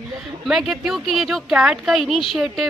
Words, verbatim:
मैं कहती हूँ कि ये जो कैट का इनिशिएटिव